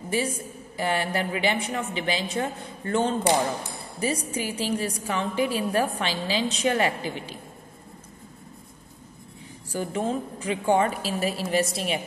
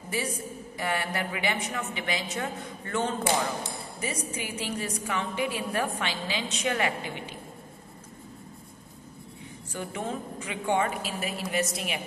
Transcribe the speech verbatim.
this uh, then redemption of debenture, loan, borrow. These three things is counted in the financial activity. So don't record in the investing activity.